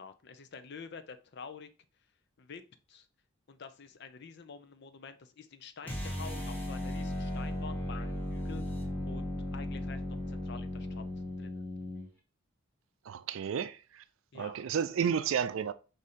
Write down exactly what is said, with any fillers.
Es ist ein Löwe, der traurig wippt, und das ist ein Riesenmonument, das ist in Stein gehauen, auf so einer riesen Steinwand bei einem Hügel und eigentlich recht noch zentral in der Stadt drinnen. Okay. Ja. Okay. Das ist in Luzern drinnen.